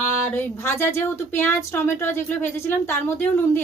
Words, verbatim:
আর ওই ভাজা যেহেতু পেঁয়াজ টমেটো যেগুলো ভেজেছিলাম তার মধ্যেও নুন দিয়ে